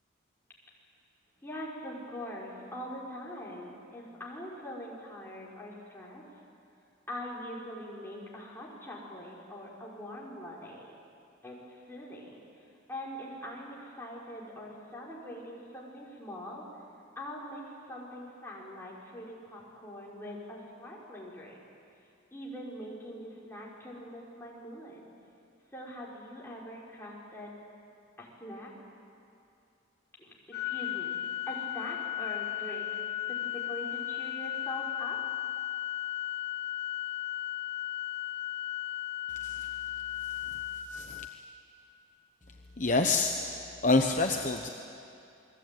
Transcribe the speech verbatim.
Yes, of course, all the time. If I'm feeling tired or stressed, I usually make a hot chocolate or a warm latte. It's soothing. And if I'm excited or celebrating something small, I'll mix something fun like fruity popcorn with a sparkling drink. Even making a snack can lift my mood. So have you ever crafted a snack? Excuse me, a snack or drink specifically to cheer yourself up? Yes, on stressful